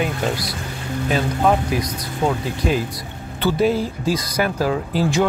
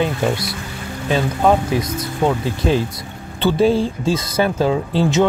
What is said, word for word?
painters and artists for decades, today this center enjoys